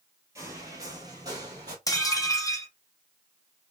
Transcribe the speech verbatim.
(no speech)